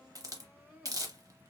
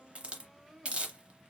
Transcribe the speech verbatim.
(no speech)